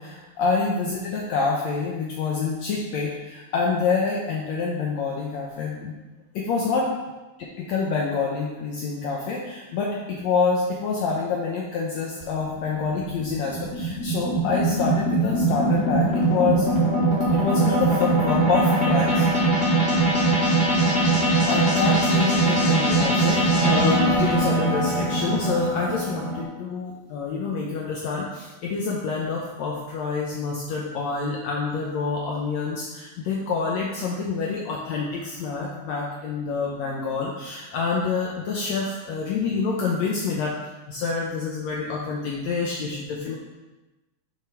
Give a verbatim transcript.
I visited a cafe which was in Chickpet, and there I entered a Bengali cafe. It was not typical Bengali cuisine cafe, but it was it was having the menu consists of Bengali cuisine as well. So I started with the starter pack. It was it was into the f- uh, puffed rice. I can't really get into the details uh, due to certain restrictions. So I just wanted to, uh, you know, make you understand. It is a blend of puffed rice, mustard oil, and the raw onions. They call it something very authentic snack back in the Bengal, and uh, the chef uh, really, you know, convinced me that, sir, this is a very authentic dish. You should definitely